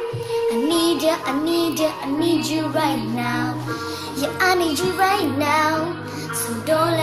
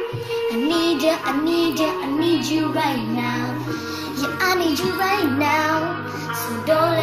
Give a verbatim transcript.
I need you, I need you, I need you right now. Yeah, I need you right now. So don't let